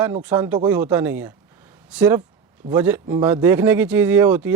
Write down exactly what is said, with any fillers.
नुकसान तो कोई होता नहीं है, सिर्फ वजह देखने की चीज़ ये होती है